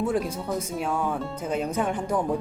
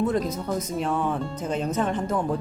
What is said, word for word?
공부를 계속하고 있으면 제가 영상을 한동안 못